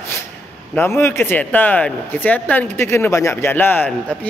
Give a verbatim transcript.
Nama kesihatan. Kesihatan kita kena banyak berjalan. Tapi